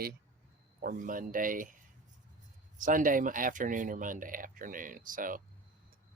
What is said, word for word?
or Monday, Sunday afternoon or Monday afternoon. So